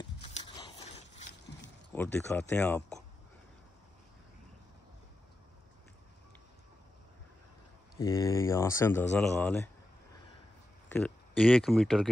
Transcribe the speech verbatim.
और दिखाते हैं आपको। ये यहाँ से अंदाज़ा लगा लें कि एक मीटर के